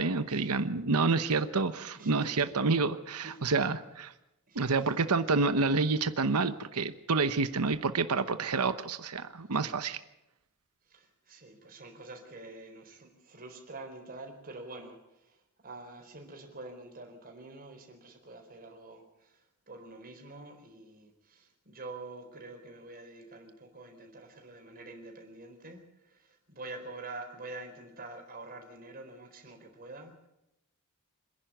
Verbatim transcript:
¿eh? Aunque digan, no, no es cierto, uf, no es cierto, amigo. O sea, o sea, ¿por qué tan, tan, la ley hecha tan mal? Porque tú la hiciste, ¿no? ¿Y por qué? Para proteger a otros, o sea, más fácil. Sí, pues son cosas que nos frustran y tal, pero bueno, uh, siempre se puede encontrar un camino y siempre se puede hacer algo por uno mismo, y yo creo que me voy a dedicar un poco a intentar hacerlo de manera independiente. Voy a cobrar, voy a intentar ahorrar dinero lo máximo que pueda